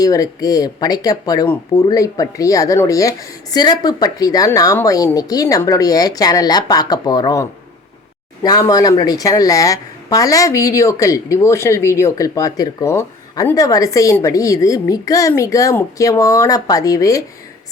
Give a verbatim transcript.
இவருக்கு படைக்கப்படும் பொருளை பற்றி அதனுடைய சிறப்பு பற்றி தான் நாம் இன்னைக்கு நம்மளுடைய சேனலில் பார்க்க போகிறோம். நாம் நம்மளுடைய சேனலில் பல வீடியோக்கள் டிவோஷனல் வீடியோக்கள் பார்த்துருக்கோம். அந்த வரிசையின்படி இது மிக மிக முக்கியமான பதிவு.